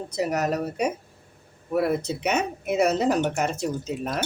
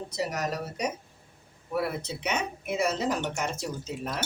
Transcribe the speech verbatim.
மிச்சங்க அளவுக்கு ஊற வச்சுருக்கேன். இதை வந்து நம்ம கரைச்சி ஊற்றிடலாம்.